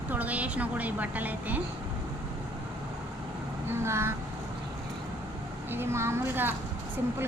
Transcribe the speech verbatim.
తొడగ చేసిన కూడా ఈ బట్టలు అయితే ఇంకా ఇది మామూలుగా సింపుల్